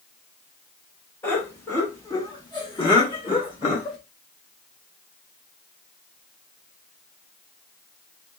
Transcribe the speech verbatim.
(no speech)